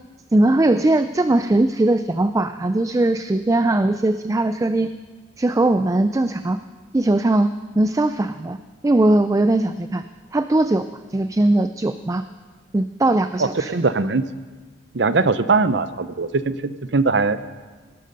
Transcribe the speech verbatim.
怎么会有这这么神奇的想法啊？就是时间还有一些其他的设定是和我们正常地球上能相反的。因为我我有点想去看，它多久啊？这个片子久吗？嗯，到两个哦，这片小时。子还蛮两个小时半吧，差不多。这些片这片子还